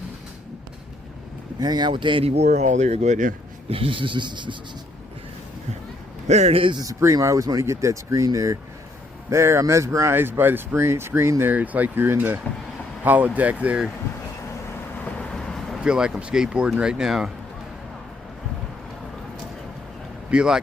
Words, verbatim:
Hang out with Andy Warhol. There, go ahead there. There it is, the Supreme. I always want to get that screen there. There, I'm mesmerized by the screen there. It's like you're in the holodeck there. I feel like I'm skateboarding right now. Be like